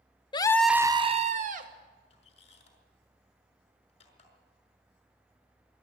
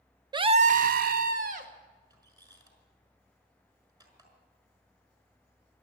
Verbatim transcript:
(no speech)